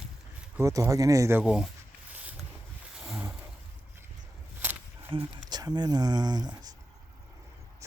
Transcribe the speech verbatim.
그것도 확인해야 되고. 참외는